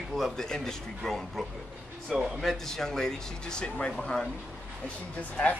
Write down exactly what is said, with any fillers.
of the industry grow in Brooklyn. So I met this young lady. She's just sitting right behind me, and she just asked